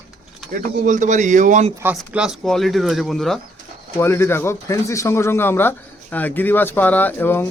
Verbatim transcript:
এটুকু বলতে পারি এ ওয়ান ফার্স্ট ক্লাস কোয়ালিটি রয়েছে বন্ধুরা। কোয়ালিটি দেখো, ফেন্সির সঙ্গে সঙ্গে আমরা গিরিবাজ পায়রা এবং